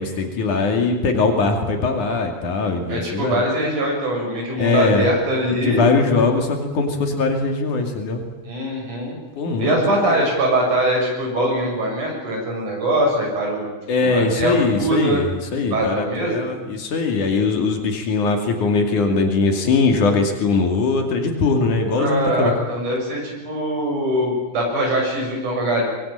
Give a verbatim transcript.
Você tem que ir lá e pegar o barco pra ir pra lá e tal. E É assim tipo vai. várias regiões, então, meio que mundo aberto É, de ali. vários jogos, só que como se fosse várias regiões, entendeu? Uhum. Pô, E as muito. batalhas, tipo, a batalha é tipo igual do Game Boy mesmo, tu entra no negócio, aí para o, tipo, É, a isso tela, aí, isso usa, aí, isso aí, bate para na a mesa. tela, isso aí. Aí os, os bichinhos lá ficam meio que andandinho assim, joga skill um no outro, é de turno, né? Igualzinho Pokémon. Caraca, então deve ser tipo. Dá pra jogar X então com a galera.